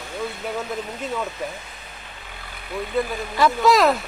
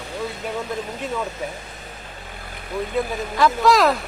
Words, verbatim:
Oh, il è andare mungi norte. Oh, il è andare mungi norte.